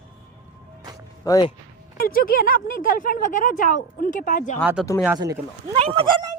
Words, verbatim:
ओए मिल चुकी है ना अपनी गर्लफ्रेंड वगैरह, जाओ उनके पास जाओ। हाँ तो तुम यहाँ से निकलो। नहीं मुझे नहीं